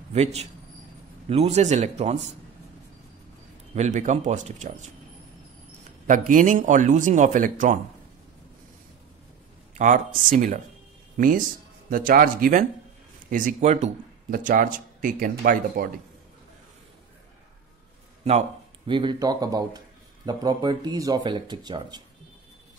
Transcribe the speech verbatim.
which loses electrons will become positive charge. The gaining or losing of electron are similar, means the charge given is equal to the charge taken by the body. Now we will talk about the properties of electric charge.